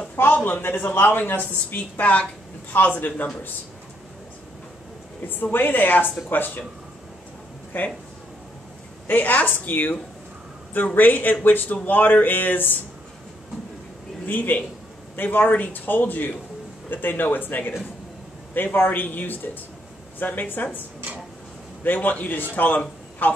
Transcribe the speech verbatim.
a problem that is allowing us to speak back in positive numbers. It's the way they ask the question. Okay? They ask you the rate at which the water is leaving. They've already told you that they know it's negative. They've already used it. Does that make sense? They want you to just tell them